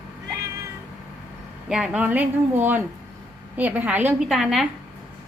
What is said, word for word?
อยากนอนเล่นข้างบนอย่าไปหาเรื่องพี่ตาลนะ